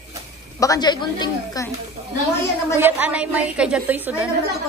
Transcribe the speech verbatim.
Baka dyan gunting ka. Uyat anay may kay Jatoy Sudan.